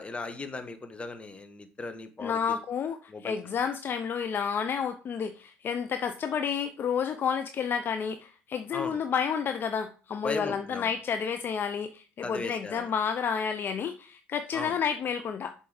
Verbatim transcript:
ఇలా అయ్యిందా మీకు నిజంగా ని నిద్రని పాడు చేసి నాకు మొబైల్ చూసి? ఎగ్జామ్స్ టైమ్‌లో ఇలానే అవుతుంది. ఎంత కష్టపడి రోజు కాలేజ్‌కెళ్ళినా కానీ, ఎగ్జామ్ అవును. ముందు భయం ఉంటది కదా! అమ్మో! ఇవాళంతా భయముంటుంది. అవును. నైట్ చదివేసేయాలి. రేపొద్దున చదివేసేయాలి. ఎగ్జామ్ బాగా రాయాలి అని ఖచ్చితంగా అవును. నైట్ మేలుకుంటా.